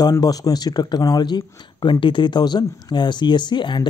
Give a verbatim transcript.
Don Bosco Institute of Technology twenty-three thousand uh, C S C, and